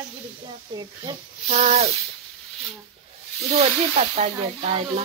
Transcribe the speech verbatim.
गिर गया पेट पे। हाँ रोज ही पत्ता गिरता है इतना।